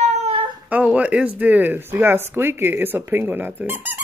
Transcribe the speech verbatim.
Oh, what is this? You gotta squeak it. It's a penguin, I think.